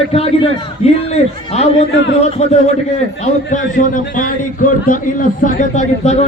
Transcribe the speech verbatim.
ಬೇಕಾಗಿದೆ ಇಲ್ಲಿ ಆ ಒಂದು ಬೃಹತ್ ಮಟ್ಟದ ಓಟಿಗೆ ಅವಕಾಶವನ್ನ ಮಾಡಿ ಕೊಡ್ತಾ ಇಲ್ಲ, ಸಖತ್ತಾಗಿ ತಗೊಂಡು